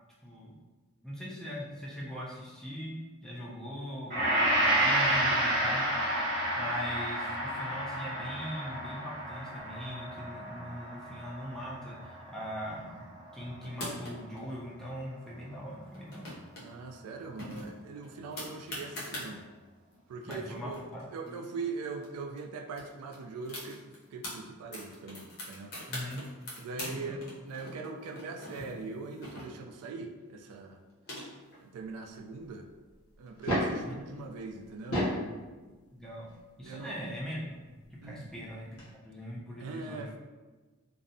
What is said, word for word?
Tipo, não sei se é- você chegou a assistir, já jogou, não lembro no caso, mas o final assim é bem, bem impactante também, que no, no fim ela não mata a, quem, quem matou o Joel, então foi bem da hora, foi bem da hora. Ah, sério, mano? Ele, o final eu não cheguei a assistir, não. Porque Mas tipo, eu, eu fui, eu, eu vi até parte que mata o Joel e eu fiquei puto, parei também, uhum. Daí, né, eu quero, quero ver a série, eu ainda tô deixando sair, essa, terminar a segunda, pra eu assistir de uma vez, entendeu? Legal. Isso é, é mesmo? De ficar esperando, por exemplo, por isso. É.